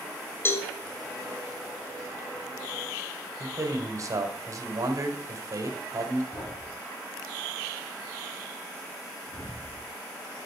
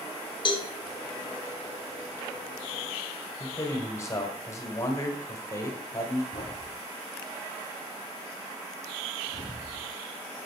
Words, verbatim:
Complaining to himself as he wondered if fate hadn't